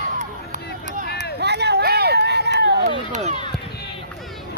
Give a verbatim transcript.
Hello, hello, hello.